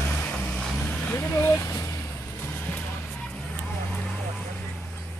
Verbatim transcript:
Give it a hook.